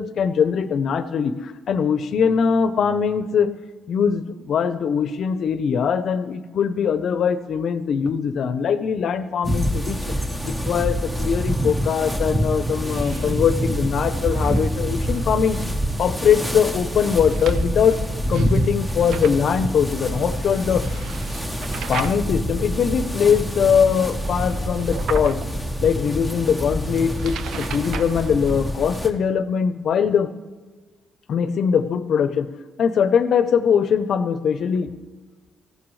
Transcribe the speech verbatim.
can generate naturally. And ocean uh, farmings uh, used vast oceans areas, and it could be otherwise remains the uses. Unlikely land farming, which requires a clearing forecast and uh, some uh, converting the natural habits. And ocean farming operates the open waters without competing for the land sources, and offshore the farming system, it will be placed uh, far from the coast, like reducing the conflict with the tourism and the uh, coastal development, while the mixing the food production. And certain types of ocean farming, especially